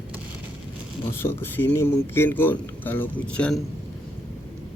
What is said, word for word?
masuk ke sini mungkin kok kalau hujan